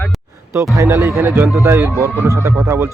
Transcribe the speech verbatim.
তো ফাইনালি এখানে জয়ন্তদা বরকনের সাথে কথা বলছে।